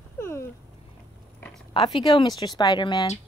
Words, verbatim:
Hmm. Off you go, Mister Spider-Man.